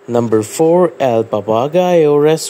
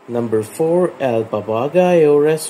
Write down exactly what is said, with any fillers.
Number four, El Papagayo Restaurant.